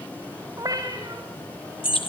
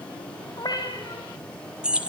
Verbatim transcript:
(no speech)